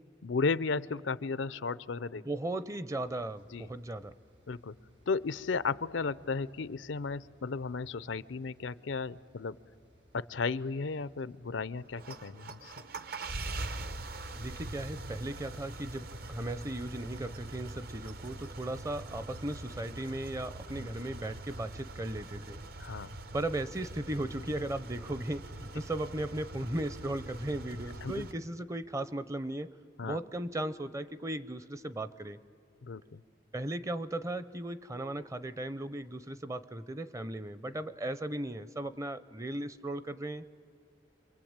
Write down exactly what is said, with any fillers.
बूढ़े भी आजकल काफ़ी ज़्यादा शॉर्ट्स वगैरह देखते हैं। बहुत ही ज़्यादा, जी, बहुत ज़्यादा। बिल्कुल। तो इससे आपको क्या लगता है कि इससे हमारे स मतलब हमारी सोसाइटी में क्या-क्या मतलब अच्छाई हुई है या फिर बुराइयाँ क्या-क्या फैली हैं इससे? देखिए क्या है, पहले क्या था कि जब हम ऐसे यूज़ नहीं करते थे इन सब चीज़ों को, तो थोड़ा-सा आपस में सोसाइटी में या अपने घर में बैठ के बातचीत कर लेते थे। हाँ, पर अब ऐसी स्थिति हो चुकी है, अगर आप देखोगे तो जी, सब अपने-अपने फ़ोन में स्क्रॉल कर रहे हैं वीडियोज़। कोई बिल्कुल। किसी से कोई ख़ास मतलब नहीं है। हाँ, बहुत कम चांस होता है कि कोई एक-दूसरे से बात करे। बिल्कुल। पहले क्या होता था कि कोई खाना-वाना खाते टाइम लोग एक-दूसरे से बात करते थे फैमिली में, बट अब ऐसा भी नहीं है। सब अपना रील स्क्रॉल कर रहे हैं